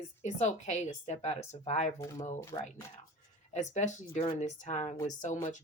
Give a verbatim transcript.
It's, it's okay to step out of survival mode right now, especially during this time with so much